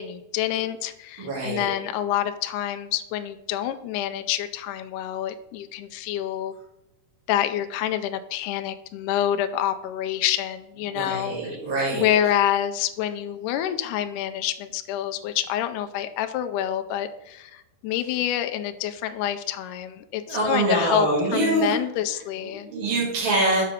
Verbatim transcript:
you didn't. And Right. then a lot of times when you don't manage your time well, it you can feel that you're kind of in a panicked mode of operation, you know? Right, right. Whereas when you learn time management skills, which I don't know if I ever will, but maybe in a different lifetime, it's Oh, going to help no, you tremendously. you can't